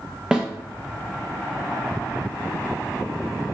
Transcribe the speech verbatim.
(no speech)